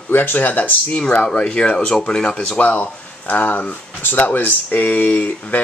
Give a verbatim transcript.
we actually had that seam route right here that was opening up as well. Um, so that was a very